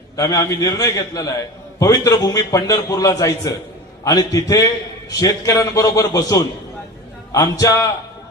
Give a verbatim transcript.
त्यामुळे आम्ही निर्णय घेतलेला आहे पवित्र भूमी पंढरपूरला जायचं आणि तिथे शेतकऱ्यांबरोबर बसून आमच्या